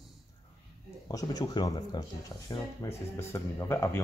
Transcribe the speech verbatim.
Może być uchylone w każdym czasie, natomiast jest bezterminowe, a